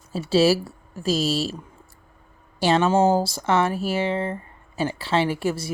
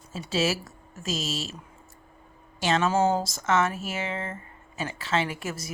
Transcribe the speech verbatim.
I dig the animals on here, and it kind of gives you